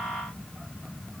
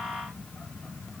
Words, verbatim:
(no speech)